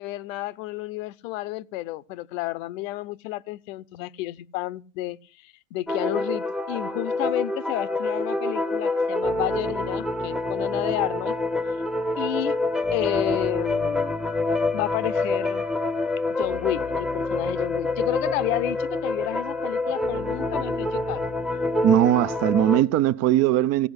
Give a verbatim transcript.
ver nada con el universo Marvel, pero, pero que la verdad me llama mucho la atención. Tú sabes que yo soy fan de, de Keanu Reeves y justamente se va a estrenar una película que se llama Ballerina, que es con Ana de Armas, y eh, va a aparecer John Wick, el personaje de John Wick. Yo creo que te había dicho que te vieras esas películas, pero nunca me has hecho caso. No, hasta el momento no he podido verme ni